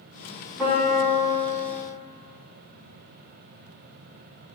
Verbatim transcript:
(no speech)